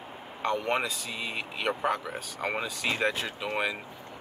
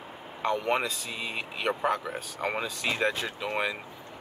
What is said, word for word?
I want to see your progress. I want to see that you're doing